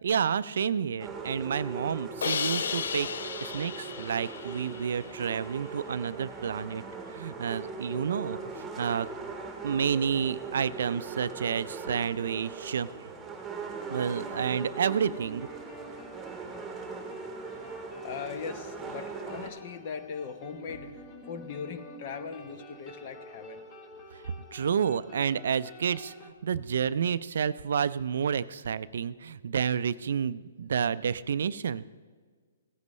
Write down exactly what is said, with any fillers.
Yeah, same here. And my mom, she used to take snakes like we were traveling to another planet. Uh, you know, uh, many items such as sandwich uh, and everything. Uh, yes, but honestly, that uh, homemade food during travel used to taste like heaven. True, and as kids, the journey itself was more exciting than reaching the destination.